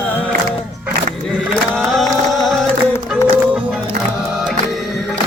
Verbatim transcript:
मेरे यार को मना दे।